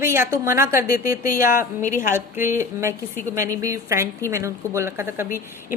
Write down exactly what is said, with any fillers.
या तो मना कर देते थे या मेरी हेल्प के लिए मैं किसी को, मैंने भी फ्रेंड थी, मैंने उनको बोला था कभी